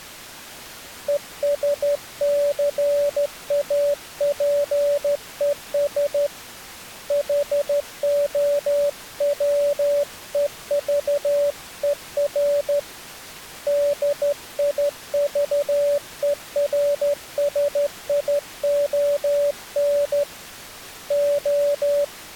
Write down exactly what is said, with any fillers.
(no speech)